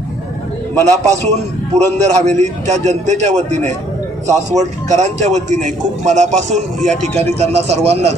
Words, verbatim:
मनापासून पुरंदर हवेलीच्या जनतेच्या वतीने, सासवडकरांच्या वतीने खूप मनापासून या ठिकाणी त्यांना सर्वांनाच